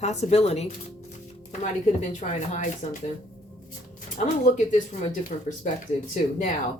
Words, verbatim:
Possibility. Somebody could have been trying to hide something. I'm going to look at this from a different perspective too. Now,